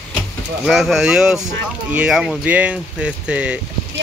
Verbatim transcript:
Gracias a Dios llegamos bien. Este